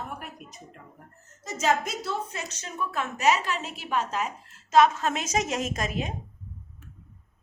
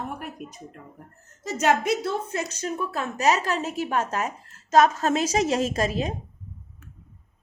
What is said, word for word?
होगा, ये छोटा होगा। तो जब भी दो फ्रैक्शन को कंपेयर करने की बात आए तो आप हमेशा यही करिए,